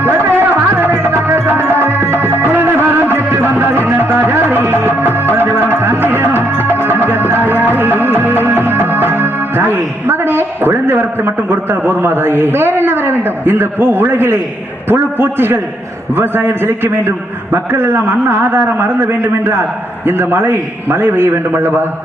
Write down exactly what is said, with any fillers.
குழந்தை வரத்தை மட்டும் கொடுத்தால் போதுமா தாயே? வேற என்ன வர வேண்டும்? இந்த பூ உலகிலே புழு பூச்சிகள் விவசாயம் செழிக்க வேண்டும், மக்கள் எல்லாம் அன்ன ஆதாரம் அருந்த வேண்டும் என்றால் இந்த மழை மழை பெய்ய வேண்டும் அல்லவா?